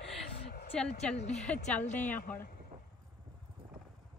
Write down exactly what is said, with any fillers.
चल चल चलते हैं हुण।